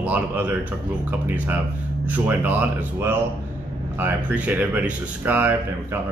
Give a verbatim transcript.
A lot of other truck removal companies have joined on as well. I appreciate everybody subscribed and we've gotten